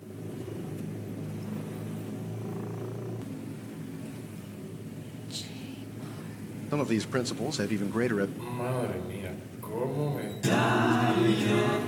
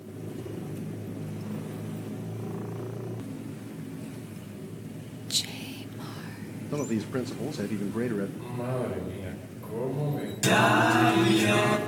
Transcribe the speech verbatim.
Some of these principles have even greater... Madre mía, ¿cómo me...